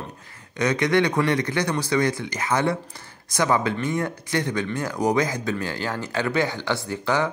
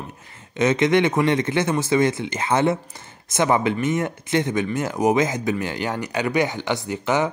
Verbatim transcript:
كذلك هنالك ثلاثة مستويات للإحالة، سبعة بالمئة، ثلاثة بالمئة وواحد بالمئة، يعني أرباح الأصدقاء